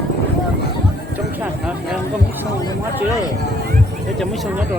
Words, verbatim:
trong khả năng em có mít xong nó mát chưa để cho mít xong nó